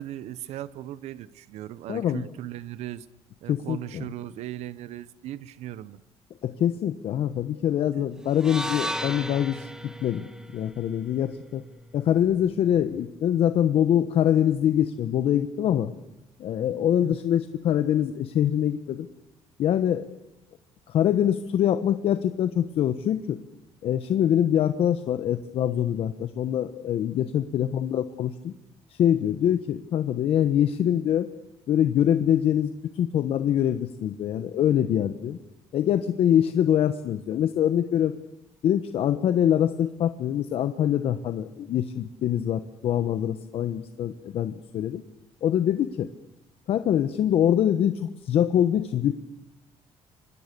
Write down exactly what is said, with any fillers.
bir seyahat olur diye de düşünüyorum. Hani Doğru. kültürleniriz, e, Kesinlikle. konuşuruz, eğleniriz diye düşünüyorum ben. Ya kesinlikle. Ha, bir kere yazma. Karadeniz'e ben de daha önce hiç gitmedim. Yani Karadeniz'e gerçekten. Ya Karadeniz'e şöyle gitmedim. Zaten Bolu Karadeniz diye geçmiyor. Bolu'ya gittim ama e, onun dışında hiçbir Karadeniz şehrine gitmedim. Yani Karadeniz turu yapmak gerçekten çok güzel olur. Çünkü e, şimdi benim bir arkadaş var. E, Trabzonlu bir arkadaş. Onunla e, geçen telefonda konuştum. Şey diyor. Diyor ki kanka diyor, yani yeşilin diyor böyle görebileceğiniz bütün tonlarda görebilirsiniz diyor. Yani öyle bir yer diyor. Ya gerçekten yeşile doyarsınız diyor. Mesela örnek veriyorum. Dedim ki işte Antalya ile arasındaki fark ne? Mesela Antalya'da hani yeşil deniz var, doğa manzarası falan gibisinden ben söyledim. O da dedi ki kanka dedi şimdi orada dedi çok sıcak olduğu için